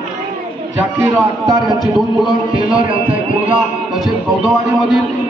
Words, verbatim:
जाकीर अख्तर यांची दोन मुलं, टेलर यांचा एक मुलगा, तसेच बौद्धवाडीमधील